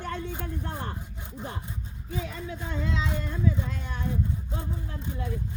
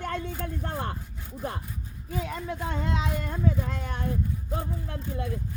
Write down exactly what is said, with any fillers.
আইলি খালি যাওয়া উদা এ এমে দা হে আয়ে এমে দা হে আয়ে তোর কোন নাম কি লাগে